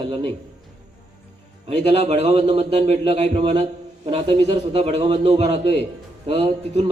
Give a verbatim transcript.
नाही आणि त्याला भडगावमधनं मतदान भेटलं काही प्रमाणात. पण आता मी जर स्वतः भडगावमधनं उभा राहतोय तर तिथून